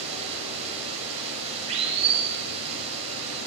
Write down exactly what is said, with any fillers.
(no speech)